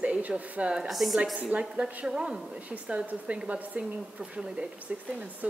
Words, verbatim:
The age of, uh, I think like, like like Sharon, she started to think about singing professionally at the age of sixteen, and so